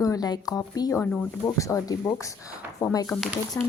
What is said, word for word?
uh, like copy or notebooks or the books for my computer exam.